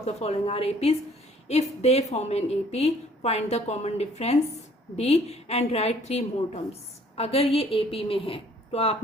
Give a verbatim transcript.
the following are A Ps. If they form an A P, find the common difference D and write three more terms. अगर ये A P में है तो आप